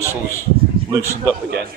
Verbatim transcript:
Muscles loosened up again.